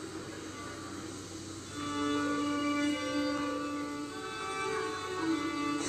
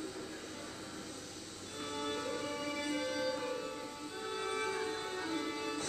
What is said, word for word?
(no speech)